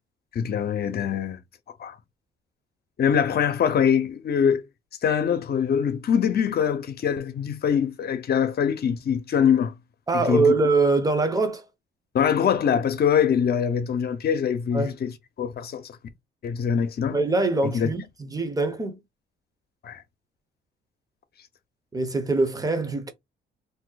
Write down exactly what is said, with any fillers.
Toute la vraie date. Et même la première fois, quand il, euh, c'était un autre, le, le tout début, quand, qui, qui a dû failli, qu'il a fallu qu'il qu'il tue un humain. Et Ah, qu'il était euh, le- dans la grotte. dans la grotte, là, parce que ouais, il leur avait tendu un piège, là, il voulait Ouais. juste les tuer pour faire sortir qu'il faisait un accident. Ouais, là, il en Et qu'il tue a tué. huit Jake d'un coup. Ouais, putain. Et c'était le frère du